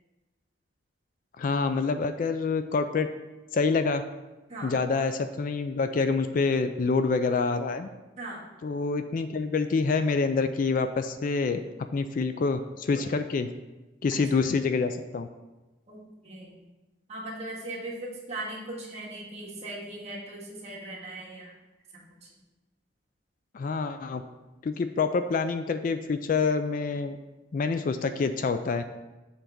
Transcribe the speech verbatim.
हाँ, मतलब अगर कॉर्पोरेट सही लगा, ज़्यादा ऐसा तो नहीं, बाकी अगर मुझ पे लोड वगैरह आ रहा है तो इतनी कैपेबिलिटी है मेरे अंदर कि वापस से अपनी फील्ड को स्विच करके किसी अच्छा। दूसरी जगह जा सकता हूँ। ओके। हाँ मतलब ऐसे अभी फिक्स प्लानिंग कुछ है नहीं कि इस साइड ही है तो इसी साइड रहना है या ऐसा कुछ। हाँ, क्योंकि प्रॉपर प्लानिंग करके फ्यूचर में मैं नहीं सोचता कि अच्छा होता है।